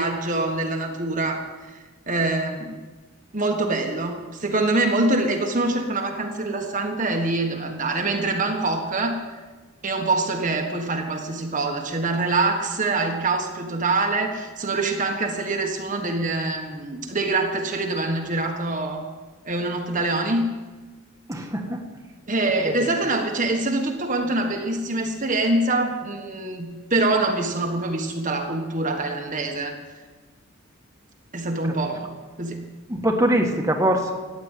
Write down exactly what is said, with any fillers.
viaggio nella natura, eh, molto bello. Secondo me molto, ecco, se uno cerca una vacanza rilassante è lì dove andare, mentre Bangkok è un posto che puoi fare qualsiasi cosa, cioè dal relax al caos più totale. Sono riuscita anche a salire su uno degli, dei grattacieli dove hanno girato eh, Una notte da leoni. Ed è stata una, cioè, è stato tutto quanto una bellissima esperienza, mh, però non mi sono proprio vissuta la cultura thailandese. È stato un po' così. Un po' turistica forse?